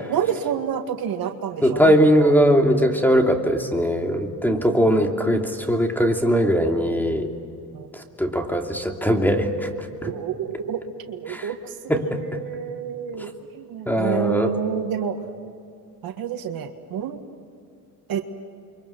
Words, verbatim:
なんでそんな時になったんですか？タイミングがめちゃくちゃ悪かったですね。本当に渡航のいっかげつ、ちょうどいっかげつまえぐらいに、ちょっと爆発しちゃったんで。あでも、あれですね。もんえ